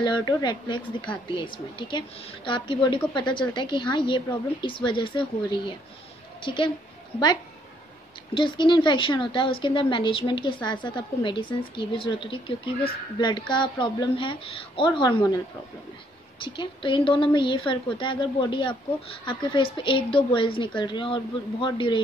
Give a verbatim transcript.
Alert और red flags दिखाती है इसमें, ठीक है। तो आपकी बॉडी को पता चलता है कि हाँ ये प्रॉब्लम इस वजह से हो रही है, ठीक है। बट जो स्किन इन्फेक्शन होता है उसके अंदर मैनेजमेंट के साथ साथ आपको मेडिसिन की भी ज़रूरत होती है, क्योंकि वो ब्लड का प्रॉब्लम है और हार्मोनल प्रॉब्लम है, ठीक है। तो इन दोनों में ये फ़र्क होता है। अगर बॉडी आपको आपके फेस पे एक दो बॉयल्स निकल रहे हैं और बहुत ड्यूरेशन